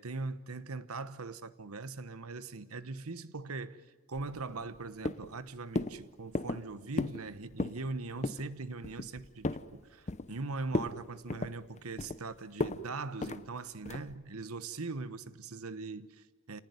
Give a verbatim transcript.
Tenho, tenho tentado fazer essa conversa, né? Mas assim, é difícil porque, como eu trabalho, por exemplo, ativamente com fone de ouvido, né? Em reunião, sempre em reunião, sempre de tipo, em uma, uma hora está acontecendo uma reunião porque se trata de dados, então assim, né? Eles oscilam e você precisa ali